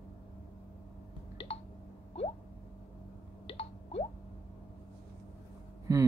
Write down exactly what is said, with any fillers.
Hmm.